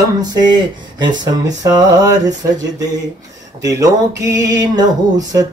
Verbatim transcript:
हमसे है संसार सजदे, दिलों की नहुसत